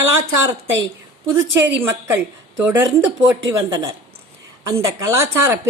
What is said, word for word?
கலாச்சாரத்தை புதுச்சேரி மக்கள் தொடர்ந்து போற்றி வந்தனர். அந்த கலாச்சார